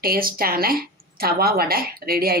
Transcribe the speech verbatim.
டேஸ்டான தவா வடை ரெடி ஆயிடுச்சு.